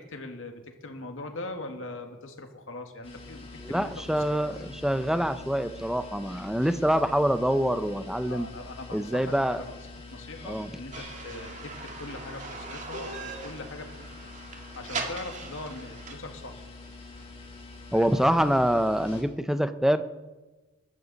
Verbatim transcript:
بتكتب ال... بتكتب الموضوع ده ولا بتصرف وخلاص؟ يعني انت بتكتب لا شغ... شغال عشوائي بصراحه. ما انا لسه بقى بحاول ادور واتعلم انا ازاي بنصحك بقى. نصيحه اه ان انت ت- تكتب كل حاجه بتصرفها وكل حاجه بت- عشان تعرف تدور من فلوسك صح. هو فاهم؟ بصراحه انا انا جبت كذا كتاب